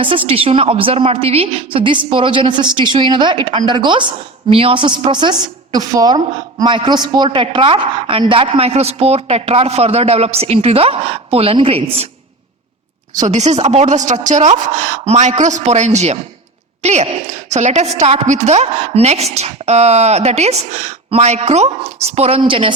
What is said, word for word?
ಟಿಶ್ಯೂನ observe ಮಾಡ್ತೀವಿ. So this ಸ್ಪೋರೋಜೆನೆಸಿಸ್ tissue ಏನದ it undergoes meiosis process to form microspore tetrad, and that microspore tetrad further develops into the pollen grains. So this is about the structure of microsporangium. Clear? So let us start with the next uh, that is microsporangenesis.